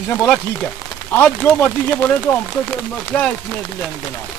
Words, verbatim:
इसने बोला ठीक है, आज जो मर्जी ये बोले तो हम तो क्या है इसमें लेने देना।